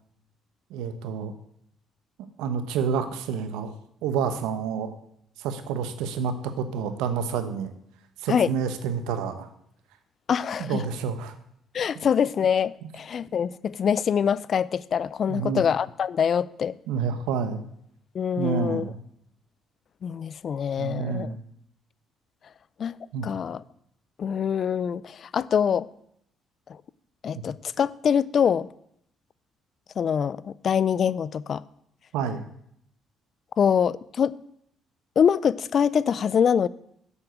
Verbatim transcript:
えっと、あの中学生がおばあさんを刺し殺してしまったことを旦那さんに説はい。明してみたらどうあ、でしょそうですね。うん説明してみます。帰ってきたら、こんう。なことがあったんだよって。ね、ね、はうい。ん、ねうんですえ、ね。ねなんえ、うん、か、うん、あと、えっと、使ってると、その、第二言語とか、はい。こう、と、うまく使えてたはずなのに、